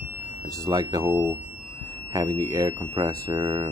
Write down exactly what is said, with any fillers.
I just like the whole having the air compressor.